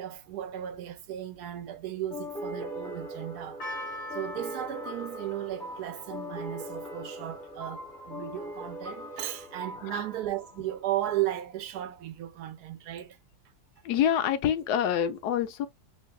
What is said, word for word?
of whatever they are saying, and they use it for their own agenda. So these are the things, you know, like plus and minus of a short uh, video content. And nonetheless, we all like the short video content, right? Yeah, I think uh, also